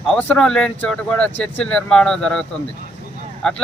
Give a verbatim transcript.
అవసరం లేని చోట కూడా చర్చిల నిర్మాణం జరుగుతుంది.